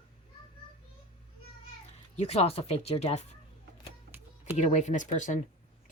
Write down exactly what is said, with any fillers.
You could also fake your death to get away from this person.